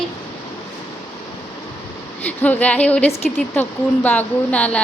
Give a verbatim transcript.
हो का, एवढेच किती थकून बागून आला.